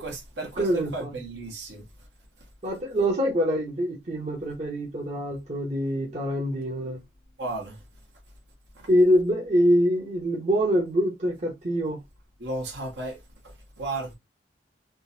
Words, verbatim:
Questo, per questo qua è bellissimo. Ma te, lo sai qual è il, il film preferito, tra l'altro, di Tarantino? Quale? Il, il, il buono, il brutto e il cattivo. Lo sapevo. Guarda.